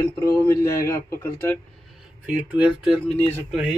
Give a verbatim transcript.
Pro मिल जाएगा आपको कल तक। फिर ट्वेल्व ट्वेल्व मिनी सब तो है।